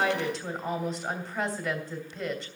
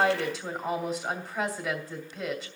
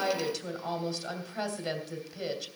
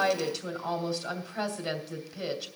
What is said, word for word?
To an almost unprecedented pitch.